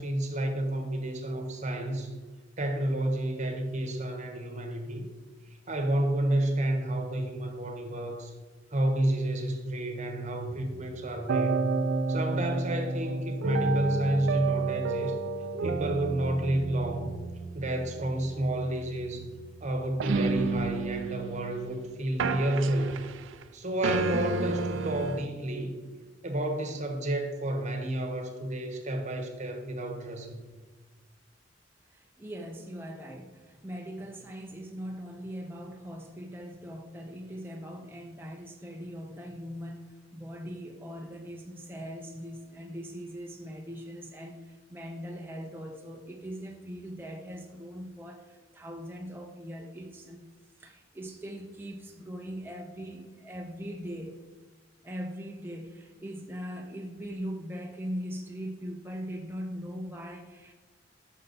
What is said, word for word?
feels like a combination of science, technology, dedication, and humanity. I want to understand how the human body works, how diseases spread, and how treatments are made. Sometimes I think if medical science did not exist, people would not live long. Deaths from small disease uh, would be very high, and the world would feel fearful. So I want us to talk deeply about this subject for many hours today, step by step, without rushing. Yes, you are right. Medical science is not only about hospitals, doctor, it is about entire study of the human body, organism, cells, dis- and diseases, medicines, and mental health also. It is a field that has grown for thousands of years. It's it still keeps growing every every day every day is uh, if we look back in history, people did not know why